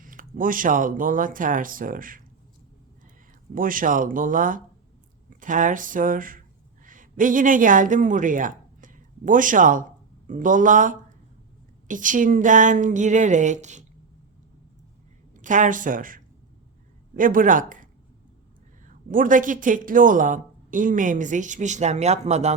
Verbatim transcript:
Boşal, dola, ters ör. Boşal, dola, ters ör. Ve yine geldim buraya. Boşal, dola, içinden girerek ters ör. Ve bırak. Buradaki tekli olan ilmeğimize hiçbir işlem yapmadan